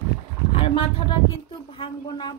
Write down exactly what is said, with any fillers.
আর মাথাটা কিন্তু ভাঙবো না,